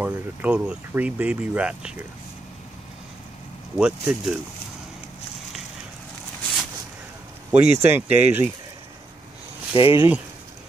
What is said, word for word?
There's a total of three baby rats here. What to do? What do you think, Daisy? Daisy?